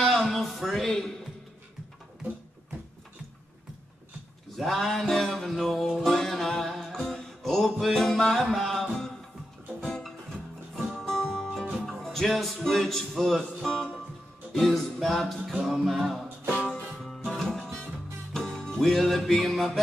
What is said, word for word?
I'm afraid, 'cause I never know when I open my mouth just which foot is about to come out. Will it be my